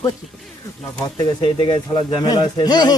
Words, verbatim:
করছি না, ঘর থেকে সেই থেকে ছাড়া ঝামেলা শেষ